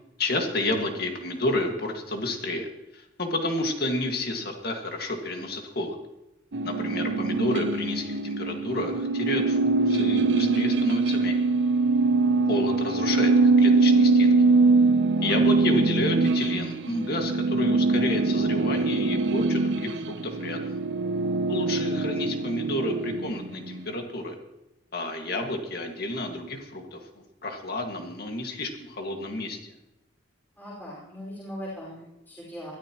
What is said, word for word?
Часто яблоки и помидоры портятся быстрее. Ну, потому что не все сорта хорошо переносят холод. Например, помидоры при низких температурах теряют вкус и быстрее становятся мягкими. Холод разрушает их клеточные стенки. Яблоки выделяют этилен, газ, который ускоряет созревание и порчу других фруктов рядом. Лучше хранить помидоры при комнатной температуре, а яблоки отдельно от других фруктов в прохладном, но не слишком холодном месте. Ага, ну, видимо, в этом все дело.